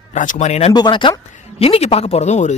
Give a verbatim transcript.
ராஜ்குமார் என் அன்பு வணக்கம். இன்னைக்கு பார்க்க போறதும் ஒரு